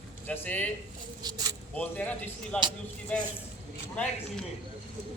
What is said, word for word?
जैसे बोलते हैं ना जिसकी लाठी उसकी भैंस, सुना है किसी ने?